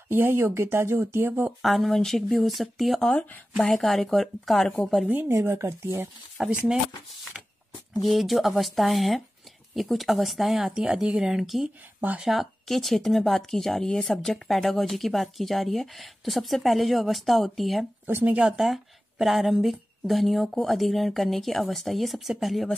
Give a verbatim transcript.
यह योग्यता जो होती है वो आनुवंशिक भी हो सकती है और बाह्य कारकों पर भी निर्भर करती है। अब इसमें ये जो अवस्थाएं हैं, ये कुछ अवस्थाएं आती हैं अधिग्रहण की। भाषा के क्षेत्र में बात की जा रही है, सब्जेक्ट पेडागोजी की बात की जा रही है। तो सबसे पहले जो अवस्था होती है उसमें क्या होता है, प्रारंभिक ध्वनियों को अधिग्रहण करने की अवस्था। ये सबसे पहली अवस्था